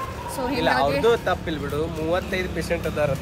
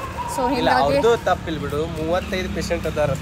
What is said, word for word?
so ಹಿಂಗಾಗಿ ತಪ್ಪಿಲ್ಲ ಬಿಡು ಮೂವತ್ತೈದು ಪೇಷಂಟ್ ಅದಾರ